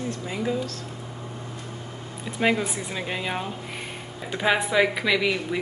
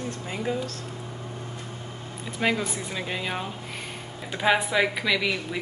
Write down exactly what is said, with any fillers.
These mangoes. It's mango season again, y'all. The past like maybe week